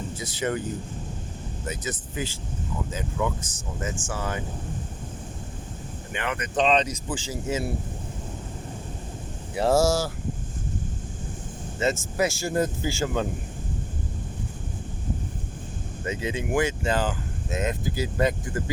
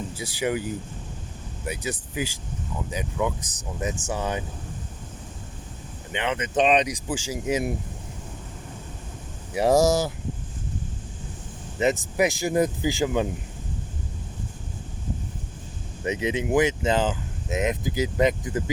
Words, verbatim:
just show you, they just fished on that rocks on that side, and now the tide is pushing in. Yeah, that's passionate fishermen. They're getting wet now. They have to get back to the beach.